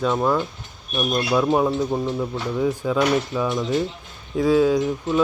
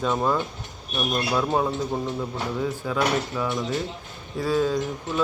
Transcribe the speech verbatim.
ஜாமான் நம்ம பர்மாலேருந்து கொண்டு வந்தப்பட்டது, செராமிக்கில் ஆனது. இது ஃபுல்லாக